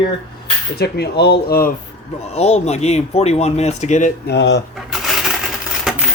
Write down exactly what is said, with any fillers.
here. It took me all of all of my game, forty-one minutes to get it. Uh,